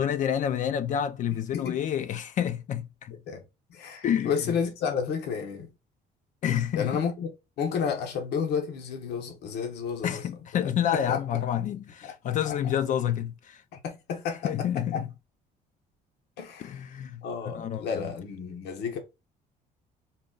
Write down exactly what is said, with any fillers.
اغنيه العنب العنب دي على التلفزيون وايه. بس لذيذ على فكرة يعني. يعني أنا ممكن ممكن أشبهه دلوقتي بزياد زوزة، زياد زوزة مثلا، فاهم؟ لا يا عم حرام عليك، هتظلم جهاز زازا كده. يا اه نهار لا ابيض. لا، المزيكا